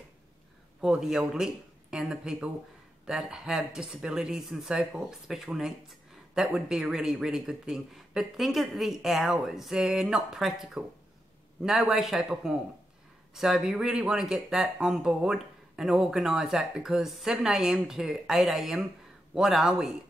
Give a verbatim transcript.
for the elderly and the people that have disabilities and so forth, special needs. That would be a really, really good thing. But think of the hours. They're not practical. No way, shape or form. So if you really want to get that on board and organise that, because seven A M to eight A M, what are we?